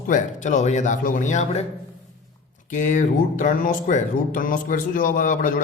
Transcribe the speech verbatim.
Square, ચલો અહીંયા દાખલો ગણીએ આપણે કે રૂટ ત્રણનો સ્ક્વેર, રૂટ ત્રણનો સ્ક્વેર શું જવાબ આવે આપણા જોડે?